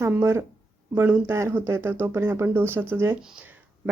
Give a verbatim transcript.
सांबार बनवून तयार होतं आहे. तर तोपर्यंत आपण डोसाचं जे